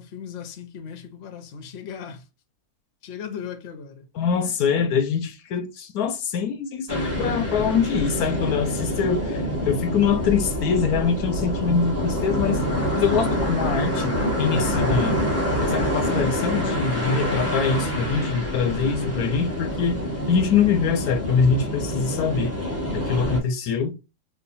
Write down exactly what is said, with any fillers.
Filmes assim que mexem com o coração. Chega, chega doeu aqui agora. Nossa, é, daí a gente fica, nossa, sem, sem saber pra, pra onde ir, sabe? Quando eu assisto, eu, eu fico numa tristeza, realmente é um sentimento de tristeza, mas, mas eu gosto como a arte tem esse, essa capacidade sempre de, de retratar isso pra gente, de trazer isso pra gente, porque a gente não viveu essa época, mas a gente precisa saber que aquilo aconteceu